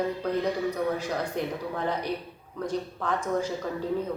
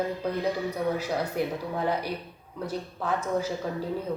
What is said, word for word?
पहिलं तुमचं वर्ष असेल तर तुम्हाला एक म्हणजे पाच वर्ष कंटिन्यू हे